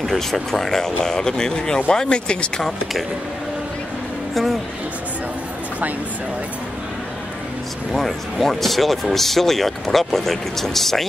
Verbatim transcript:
For crying out loud. I mean, you know, why make things complicated? You know? It's just silly. It's plain silly. It's more, more than silly. If it was silly, I could put up with it. It's insane.